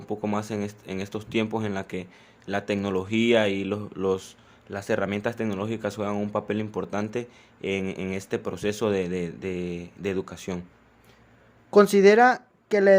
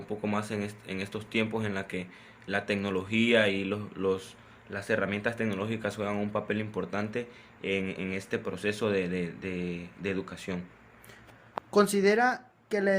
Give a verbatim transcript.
un poco más en, est en estos tiempos en la que la tecnología y los, los, las herramientas tecnológicas juegan un papel importante en, en este proceso de, de, de, de educación. ¿Considera que la